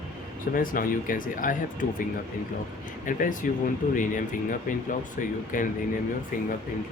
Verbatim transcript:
So friends, now you can see I have two fingerprint lock, and friends, you want to rename fingerprint lock, so you can rename your fingerprint